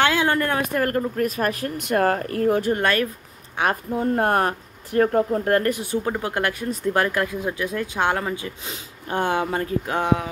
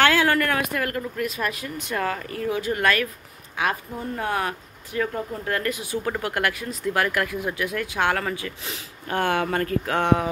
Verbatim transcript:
Hi hello అండి, నమస్తే, welcome to క్రీస్ fashions. ఈరోజు లైవ్ ఆఫ్టర్నూన్ త్రీ ఓ క్లాక్ ఉంటుందండి. So super duper collections, Diwali collections వచ్చేసాయి. చాలా మంచి మనకి